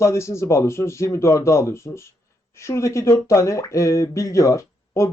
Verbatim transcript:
adresinizi bağlıyorsunuz. yirmi dolar daha alıyorsunuz. Şuradaki dört tane e, bilgi var. O